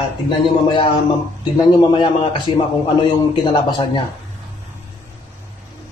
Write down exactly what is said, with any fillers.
Tignan nyo mamaya, tignan nyo mamaya mga kasima kung ano yung kinalabasan niya.